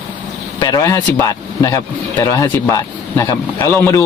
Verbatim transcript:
แปดร้อยห้าสิบบาทนะครับแปดร้อยห้าสิบบาทนะครับแล้วลองมาดู